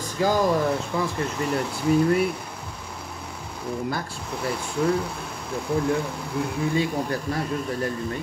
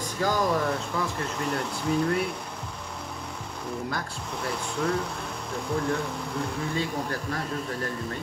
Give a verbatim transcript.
Le cigare, euh, je pense que je vais le diminuer au max pour être sûr de ne pas le brûler complètement, juste de l'allumer.